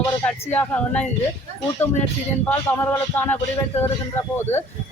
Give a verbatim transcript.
ஒரு கட்சியாக இணைந்து கூட்டு முயற்சியின்பால் தமிழர்களுக்கான விடிவை தேடுகின்ற போது